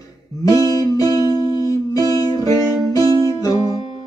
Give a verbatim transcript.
Mi, mi, mi, re, mi, do.